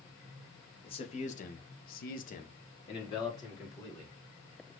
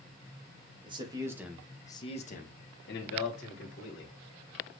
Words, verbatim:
It suffused him, seized him, and enveloped him completely.